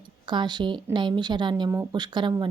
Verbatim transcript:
కాశీ, నైమిషారణ్యము, పుష్కరం వంటి